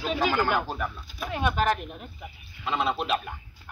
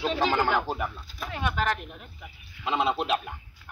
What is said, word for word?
mana mana ko dabla mana mana ko dabla